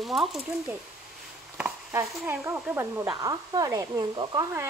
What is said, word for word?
mốt của chú anh chị. Rồi tiếp theo có một cái bình màu đỏ rất là đẹp nha, có có hoa